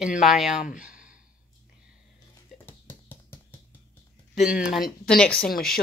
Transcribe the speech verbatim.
in my, um, then my, the next thing was